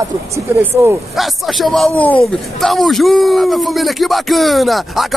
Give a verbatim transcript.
Se interessou? É só chamar o homem. Tamo junto, minha família, que bacana.